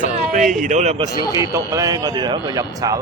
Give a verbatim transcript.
杯遇到兩個小基督咧，我哋喺度飲茶。